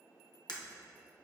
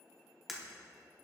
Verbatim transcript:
(no speech)